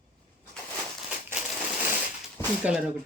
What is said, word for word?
ఈ కలర్ ఒకటి